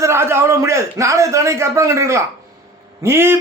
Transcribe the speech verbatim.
ராஜா ஆக முடியாது. நாடகத்தானே கற்பனை கண்டிருக்கலாம். நீ